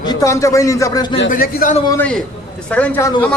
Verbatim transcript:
इथं आमच्या बहिणींचा प्रश्न आहे, त्याचा अनुभव नाहीये, सगळ्यांचा अनुभव